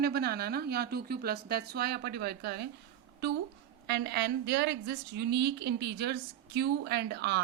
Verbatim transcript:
ने बनाना ना, यहाँ to Q plus, that's why आप डिवाइड कर रहे हैं. To and n, there exist unique integers q and r.